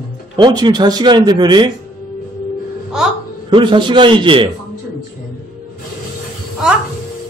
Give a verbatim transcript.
어 지금 잘 시간인데 별이? 어? 별이 잘 시간이지? 어?